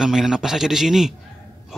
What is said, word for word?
mainan apa saja di sini?